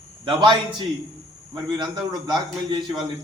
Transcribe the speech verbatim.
దబాయించి మరి వీరంతా కూడా బ్లాక్మెయిల్ చేసి వాళ్ళని